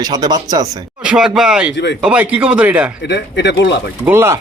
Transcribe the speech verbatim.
সাথে বাচ্চা আছে। সোহাগ ভাই, ও ভাই কি কবুতর এটা? এটা এটা গোল্লা ভাই। গোল্লা